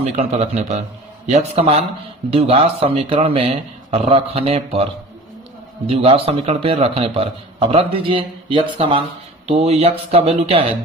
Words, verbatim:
समीकरण पर रखने पर, x का मान द्विघात समीकरण में रखने पर, द्विघात समीकरण पे रखने पर अब रख दीजिए x का मान। तो x का वैल्यू क्या है,